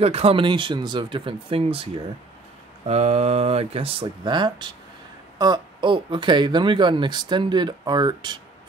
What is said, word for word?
got combinations of different things here. Uh, I guess like that. Uh, oh, okay, then we got an extended art